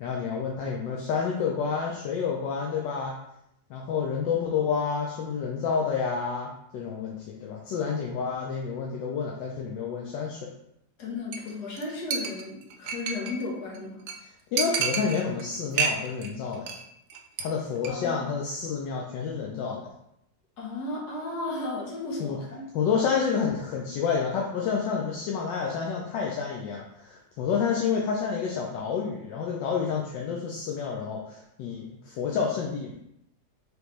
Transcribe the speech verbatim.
然后你要问它有没有山可观、水有关，对吧？然后人多不多啊？是不是人造的呀？这种问题，对吧？自然景观啊，那些问题都问了，但是你没有问山水。等等，普陀山是人和人有关的吗？因为普陀山里面很多寺庙都是人造的，它的佛像、它的寺庙全是人造的。啊啊，这么说。普陀山是个很很奇怪的地方，它不像像什么喜马拉雅山、像泰山一样。普陀山是因为它像一个小岛屿，然后这个岛屿上全都是寺庙，然后以佛教圣地。